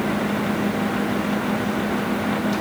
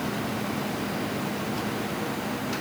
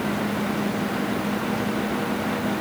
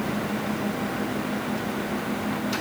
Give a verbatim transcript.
(no speech)